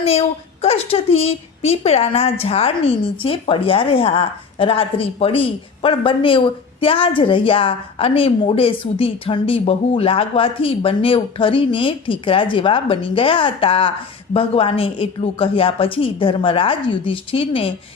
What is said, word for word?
બંને કષ્ટથી પીપળાના ઝાડની નીચે પડ્યા રહ્યા. રાત્રિ પડી પણ બંને ત્યાં જ રહ્યા અને મોડે સુધી ઠંડી બહુ લાગવાથી બંને ઠરીને ઠીકરા જેવા બની ગયા હતા. ભગવાને એટલું કહ્યા પછી ધર્મરાજ યુધિષ્ઠિરને